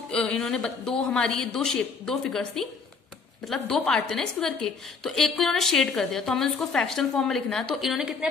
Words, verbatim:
इन्होंने दो हमारी दो शेप दो फिगर्स थी, मतलब दो पार्ट थे ना इस फिगर के, तो एक को इन्होंने शेड कर दिया, तो हमें उसको फ्रैक्शनल फॉर्म में लिखना है। तो इन्होंने कितने